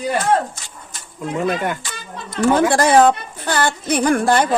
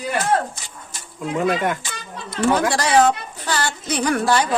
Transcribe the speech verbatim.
มันเหมือนอะไรกันมันก็ได้หรอกถ้านี่มันได้